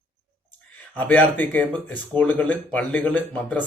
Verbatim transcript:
അഭയാർത്ഥി ക്യാമ്പ്, സ്കൂളുകൾ, പള്ളികൾ, മദ്രസ